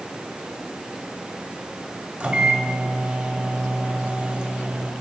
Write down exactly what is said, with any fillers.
(no speech)